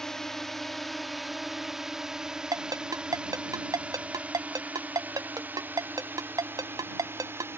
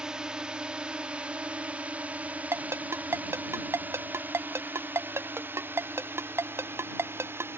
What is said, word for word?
(no speech)